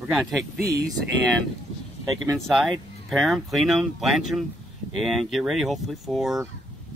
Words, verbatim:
we're going to take these and take them inside, prepare them, clean them, blanch them, and get ready hopefully for